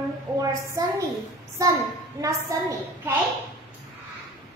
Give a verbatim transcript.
or sunny, sun, not sunny, okay?